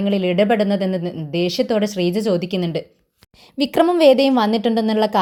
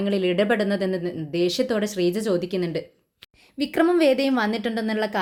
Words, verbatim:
ങ്ങളിൽ ഇടപെടുന്നതെന്ന് ദേഷ്യത്തോടെ ശ്രീജ ചോദിക്കുന്നുണ്ട്. വിക്രമും വേദയും വന്നിട്ടുണ്ടെന്നുള്ള